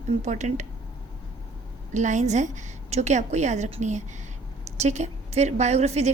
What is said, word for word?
Important lines हैं जो कि आपको याद रखनी है, ठीक है। फिर बायोग्राफी देख